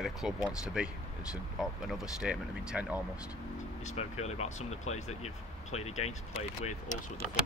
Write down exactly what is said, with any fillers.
the club wants to be. It's an, another statement of intent almost. You spoke earlier about some of the players that you've played against, played with, also at the football